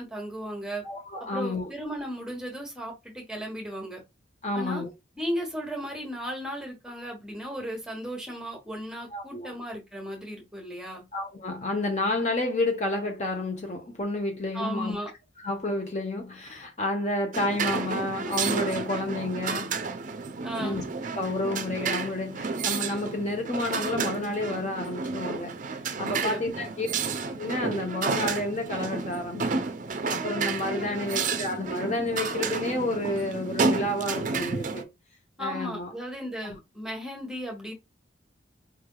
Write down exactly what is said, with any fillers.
தங்குவாங்க. அப்புறம் ஆமா. திருமணம் முடிஞ்சதும் சாப்பிட்டுட்டு கெளம்பிடுவாங்க. ஆனா, ஆமாங்க. நீங்க சொல்ற மாரி நாலு நாள் இருக்காங்க அப்டின்னா, ஒரு சந்தோஷமா, ஒண்ணா, ஆமா. கூட்டமா இருக்கிற மாதிரி இருக்கும் இல்லையா? ஆமா. அந்த நாலு நாளே வீடு களை கட்ட ஆரம்பிச்சுரும். பொண்ணு வீட்லயும், மா ஆமா. மாப்பிள வீட்லயும். அந்த தாய் மாமா, அவங்களுடைய குழந்தைங்க, ஆ. ம் சித்தப்பா உறவு முறைகள், அவங்களுடைய நம்ம நமக்கு நெருக்கமானவங்கலாம் மொத நாளே வர ஆரம்பிச்சுருவாங்க. அப்ப பார்த்தீங்கன்னா, சிறப்பு. வீடு பார்த்தீங்கன்னா, அந்த மொத நாளேருந்து களை கட்ட ஆரம்பிச்சுரும். அப்புறம் இந்த மருதாணி வைக்கிற அந்த மருதாணி வைக்கிறதுமே ஒரு ஒரு விழாவா இருக்கும் எங்களுக்கு. ஆமா. ஆமா. அதாவது இந்த மெஹந்தி அப்டி